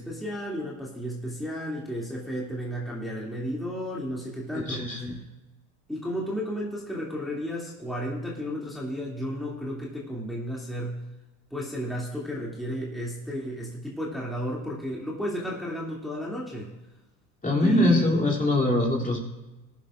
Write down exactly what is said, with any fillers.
especial y una pastilla especial y que C F E te venga a cambiar el medidor y no sé qué Sí, sí, tanto. sí. Y como tú me comentas que recorrerías cuarenta kilómetros al día, yo no creo que te convenga hacer pues el gasto que requiere este, este tipo de cargador porque lo puedes dejar cargando toda la noche. También es, Y es uno de los otros.